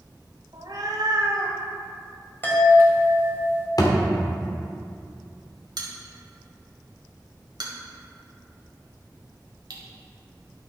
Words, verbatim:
(no speech)